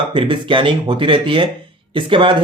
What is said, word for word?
फिर भी स्कैनिंग होती रहती है। इसके बाद